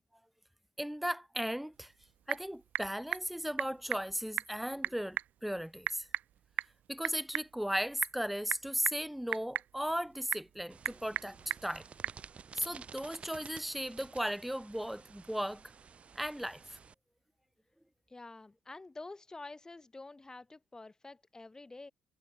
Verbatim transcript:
In the end, I think balance is about choices and prior- priorities because it requires courage to say no or discipline to protect time. So, those choices shape the quality of both work and life. Yeah, and those choices don't have to perfect every day.